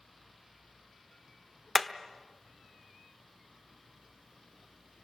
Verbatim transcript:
(no speech)